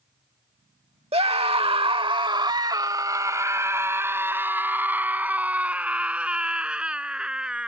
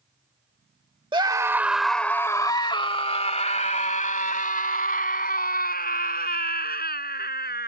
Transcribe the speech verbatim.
(no speech)